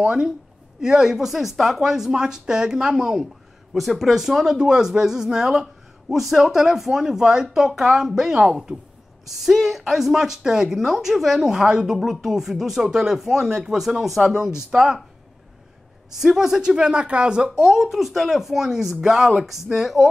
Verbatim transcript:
e aí você está com a Smart Tag na mão. Você pressiona duas vezes nela, o seu telefone vai tocar bem alto. Se a Smart Tag não estiver no raio do Bluetooth do seu telefone, né, que você não sabe onde está, se você tiver na casa outros telefones Galaxy, né, ou